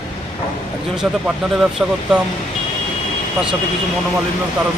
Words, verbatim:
একজনের সাথে পার্টনারে ব্যবসা করতাম, তার সাথে কিছু মনোমালিন্যর কারণে